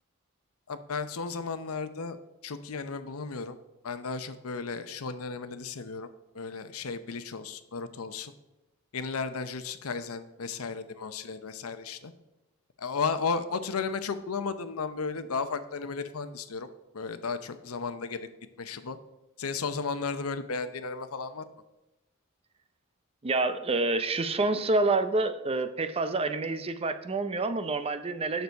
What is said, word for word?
Abi ben son zamanlarda çok iyi anime bulamıyorum. Ben daha çok böyle shonen animeleri seviyorum. Böyle şey Bleach olsun, Naruto olsun. Yenilerden Jujutsu Kaisen vesaire, Demon Slayer vesaire işte. E, O, o, o tür anime çok bulamadığımdan böyle daha farklı animeleri falan izliyorum. Böyle daha çok zamanda gelip gitme şu bu. Senin son zamanlarda böyle beğendiğin anime falan var mı? Ya e, şu son sıralarda e, pek fazla anime izleyecek vaktim olmuyor ama normalde neler